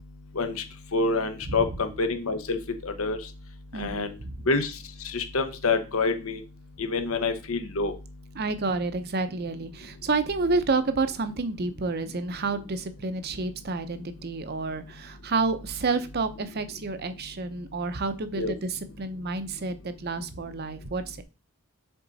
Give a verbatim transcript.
and st- for and stop comparing myself with others and build systems that guide me even when I feel low. I got it exactly, Ali. So I think we will talk about something deeper, as in how discipline it shapes the identity, or how self-talk affects your action, or how to build a Yes. disciplined mindset that lasts for life. What's it?